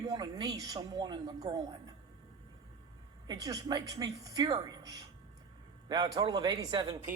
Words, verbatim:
You want to knee someone in the groin. It just makes me furious. Now, a total of eighty-seven people.